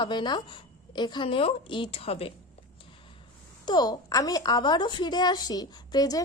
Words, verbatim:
হবে না, এখানেও ইট হবে। তো আমি আবারও ফিরে আসি প্রেজেন্ট